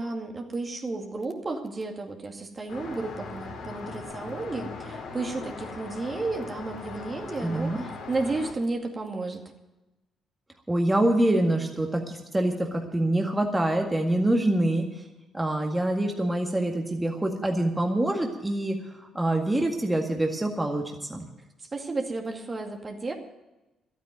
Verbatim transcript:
м, поищу в группах, где-то вот я состою в группах на- по нутрициологии, поищу таких людей, дам объявление, ну, Мгм. надеюсь, что мне это поможет. Ой, я уверена, что таких специалистов, как ты, не хватает, и они нужны. А, я надеюсь, что мои советы тебе хоть один поможет, и, а, верю в тебя, у тебя все получится. Спасибо тебе большое за поддержку.